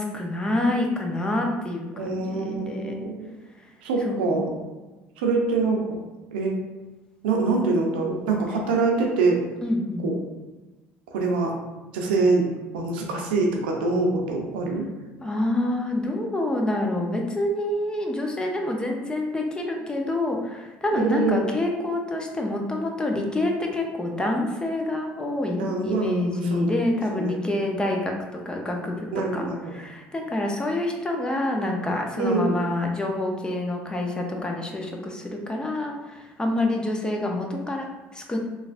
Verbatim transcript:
くないかなっていう感じで、そっか。そう。それってなんか、え、な、なんていうんだろう。なんか働いてて、うんうん。こう、これは女性は難しいとかって思うことある？ああ、どうだろう。別に女性でも全然できるけど、多う分なんかん。傾向としてもともと理系って結構男性が多いな、イメーまあ、そうね。ジで、多分理そうね。系大学とか学部となるか。なる。だからそういう人がなんかそのまうん。ま情報系の会社とかに就職するから、あんまり女性が元から少